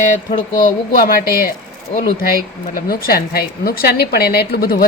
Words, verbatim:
થોડુંક ઉગવા માટે ઓલું થાય, મતલબ નુકસાન થાય. નુકસાન નહીં પણ એને એટલું બધું